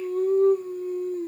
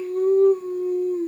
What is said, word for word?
(no speech)